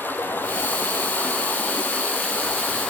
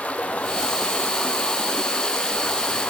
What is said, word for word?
(no speech)